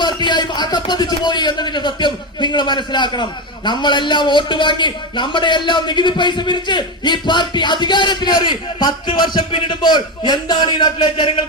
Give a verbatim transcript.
പാർട്ടിയായി അകപ്പതിച്ചു പോയി എന്നതിന്റെ സത്യം നിങ്ങൾ മനസ്സിലാക്കണം. നമ്മളെല്ലാം വോട്ട് വാങ്ങി നമ്മുടെ എല്ലാം നികുതി പൈസ പിരിച്ച് ഈ പാർട്ടി അധികാരത്തിലേറി പത്ത് വർഷം പിന്നിടുമ്പോൾ എന്താണ് ഈ നാട്ടിലെ ജനങ്ങൾ